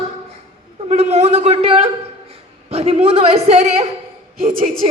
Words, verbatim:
നമ്മൾ മൂന്ന് കുട്ടികളും പതിമൂന്ന് വയസ്സുവരെ ഈ ചേച്ചി